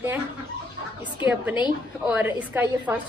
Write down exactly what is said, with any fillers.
हैं इसके अपने, और इसका ये फर्स्ट